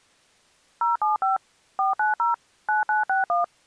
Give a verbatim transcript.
(no speech)